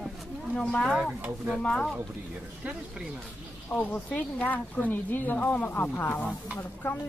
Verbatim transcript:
Normaal, over de, normaal over de iris. Dat is prima. Over veertien dagen kun je die er allemaal afhalen. Maar dat kan nu